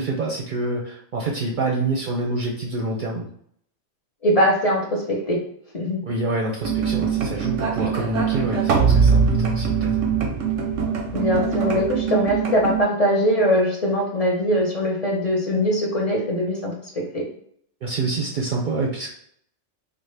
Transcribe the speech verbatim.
fait pas, c'est que, en fait, il est pas aligné sur le même objectif de long terme. Et bah, c'est introspecter. Oui, ouais, l'introspection aussi, ça joue pour pouvoir communiquer, ouais, je pense que c'est important aussi, peut-être. Bien sûr, bah, écoute, je te remercie d'avoir partagé, heu, justement ton avis, heu, sur le fait de se mieux se connaître et de mieux s'introspecter. Merci aussi, c'était sympa et puis